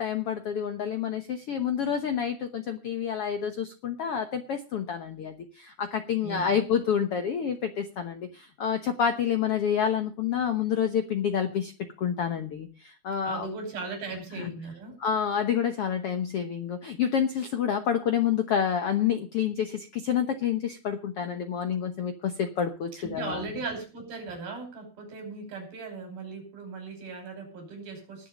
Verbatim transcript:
Time పడతది వండలేం అనేసేసి ముందు రోజే నైట్ కొంచెం టీవీ అలా ఏదో చూసుకుంటా తెప్పేస్తుంటానండి అది. ఆ కటింగ్ యాహ్! అయిపోతూ ఉంటది. పెట్టేస్తానండి. ఆహ్, చపాతీలేమన్నా జేయాలనుకున్నా ముందు రోజే పిండి కలిపేసి పెట్టుకుంటానండి. అది ఆహ్, గూడా చాలా టైమ్ సేవింగ్ గదా! ఆ! అది గూడా చాలా టైమ్ సేవింగు. యుటెన్సిల్స్ గూడా పడుకునే ముందు క అన్నీ క్లీన్ చేసేసి కిచెనంతా క్లీన్ చేసి పడుకుంటానండి. మార్నింగ్ కొంచెం ఎక్కువ సేపు పడుకోవచ్చు అంటే గదా! ఆల్రెడీ అని. అలసిపోతారు గదా! కాకపోతే మీకనిపియదా మళ్ళీ ఇప్పుడు మళ్ళీ చేయాలా రేపు పొద్దున్న చేసుకోవచ్చు